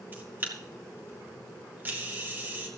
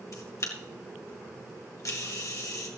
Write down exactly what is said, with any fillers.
(no speech)